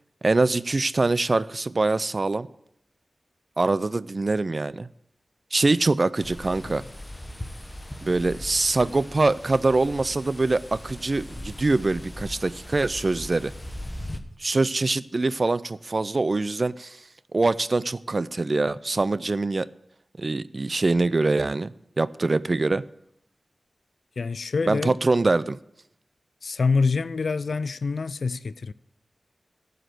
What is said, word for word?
En az iki üç tane şarkısı baya sağlam. Arada da dinlerim yani. Şey çok akıcı kanka. Böyle Sagopa kadar olmasa da böyle akıcı gidiyor böyle birkaç dakikaya sözleri. Söz çeşitliliği falan çok fazla. O yüzden o açıdan çok kaliteli ya. Summer Jam'in ya- e, şeyine göre yani. Yaptığı rap'e göre. Yani Ben şöyle, patron derdim. Summer Jam biraz da hani şundan ses getirir.